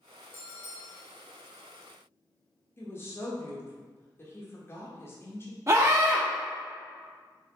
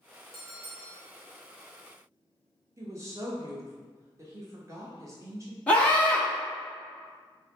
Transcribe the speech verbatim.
He was so beautiful that he forgot his ancient... Ah!